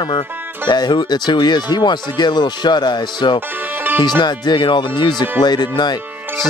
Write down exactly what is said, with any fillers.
farmer, that who, that's who he is, he wants to get a little shut-eye, so he's not digging all the music late at night.